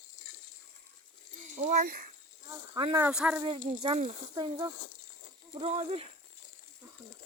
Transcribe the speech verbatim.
Oğlan anne sarı verdiğin canını tutayım da. Buraya bir.